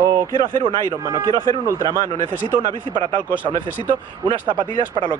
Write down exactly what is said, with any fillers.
O quiero hacer un Ironman, o quiero hacer un Ultraman, o necesito una bici para tal cosa, o necesito unas zapatillas para lo que